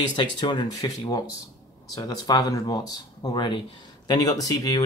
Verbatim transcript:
These takes two hundred fifty watts, so that's five hundred watts already. Then you got the C P U